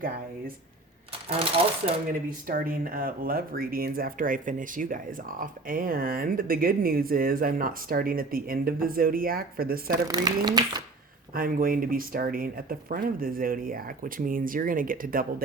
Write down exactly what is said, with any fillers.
guys. Um, also, I'm going to be starting uh, love readings after I finish you guys off. And the good news is I'm not starting at the end of the zodiac for this set of readings. I'm going to be starting at the front of the zodiac, which means you're going to get to double down